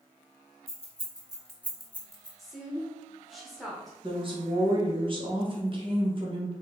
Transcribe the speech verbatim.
Soon, she stopped. Those warriors often came from